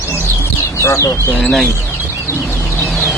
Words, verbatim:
twenty-nine.